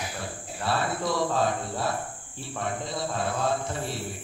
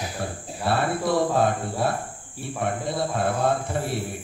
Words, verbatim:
దానితో పాటుగా ఈ పండుగ పరమార్థం ఏమిటి?